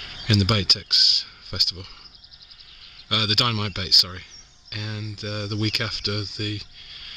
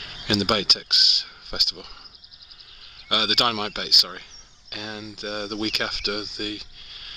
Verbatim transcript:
in the Baitex Festival. Uh, the Dynamite Bait, sorry. And uh, the week after the